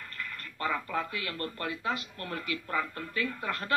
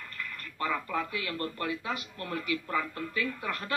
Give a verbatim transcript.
Para pelatih yang berkualitas memiliki peran penting terhadap